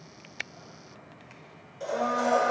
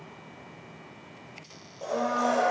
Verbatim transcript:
(no speech)